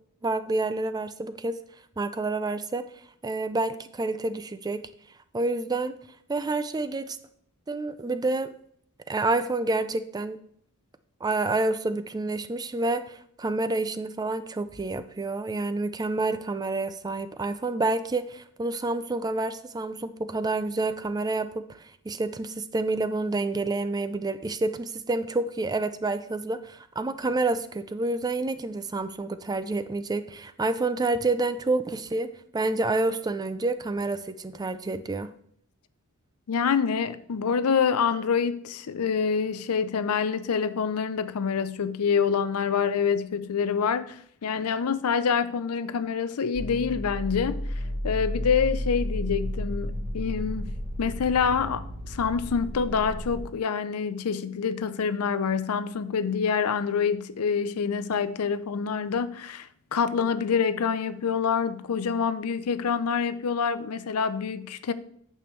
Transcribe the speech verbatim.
farklı yerlere verse, bu kez markalara verse e, belki kalite düşecek. O yüzden ve her şeye geçtim. Bir de e, iPhone gerçekten iOS'la bütünleşmiş ve kamera işini falan çok iyi yapıyor. Yani mükemmel kameraya sahip iPhone. Belki bunu Samsung'a verse Samsung bu kadar güzel kamera yapıp işletim sistemiyle bunu dengeleyemeyebilir. İşletim sistemi çok iyi, evet belki hızlı ama kamerası kötü. Bu yüzden yine kimse Samsung'u tercih etmeyecek. iPhone tercih eden çoğu kişi bence iOS'tan önce kamerası için tercih ediyor. Yani bu arada Android e, şey temelli telefonların da kamerası çok iyi olanlar var. Evet, kötüleri var. Yani ama sadece iPhone'ların kamerası iyi değil bence. E, bir de şey diyecektim. İm, Mesela Samsung'da daha çok yani çeşitli tasarımlar var. Samsung ve diğer Android e, şeyine sahip telefonlarda katlanabilir ekran yapıyorlar. Kocaman büyük ekranlar yapıyorlar. Mesela büyük te-